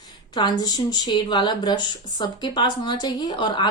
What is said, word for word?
transition shade वाला brush सबके पास होना चाहिए और आप